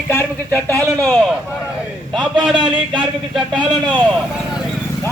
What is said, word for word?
కార్మిక చట్టాలను కాపాడాలి, కార్మిక చట్టాలను